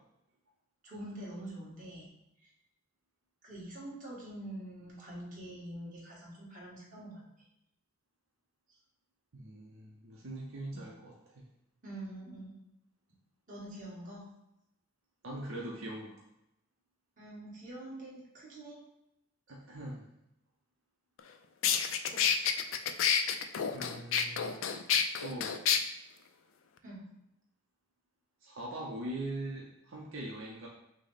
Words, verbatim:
좋은데, 너무 좋은데, 그 이성적인 관계인 게 가장 좀 바람직한 것 같아. 음, 무슨 느낌인지 알 것 같아. 음, 음. 너는 귀여운 거? 난 그래도 귀여운 거. 음, 귀여운 게 크긴 해. 음, 또 응. 사 박 오 일 함께 여행